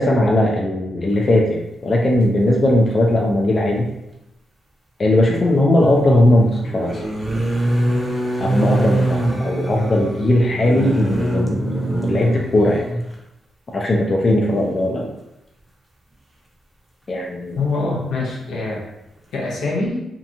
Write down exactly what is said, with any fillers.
على ال- اللي فات يعني، ولكن بالنسبه للمنتخبات لا هم جيل عادي. اللي بشوفه ان هم الافضل هم منتخب فرنسا، هم افضل منتخب او افضل جيل حالي من من لعيبه الكوره يعني. معرفش انت توافقني في الرأي ده ولا لا يعني. هو اه ماشي، آه، كأسامي